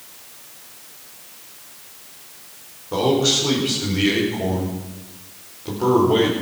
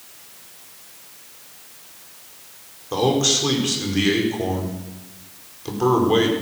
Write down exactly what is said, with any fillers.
The oak sleeps in the acorn, the bird wakes.